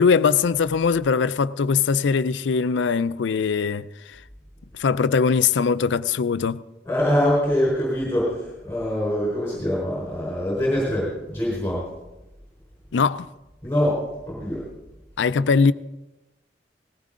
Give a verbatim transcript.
Lui è abbastanza famoso per aver fatto questa serie di film in cui fa il protagonista molto cazzuto. Ah, ok, ho capito. Uh, come si chiama? Uh, Daniel Craig, James Bond. No, No, oddio. ha i capelli